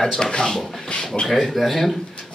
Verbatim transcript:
That's our combo. Okay, that hand.